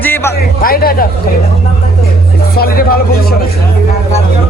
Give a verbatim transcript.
জি ভাইটা এটা সলিডে ভালো পজিশন আছে।